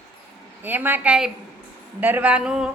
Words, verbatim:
એમાં કાંઈ ડરવાનું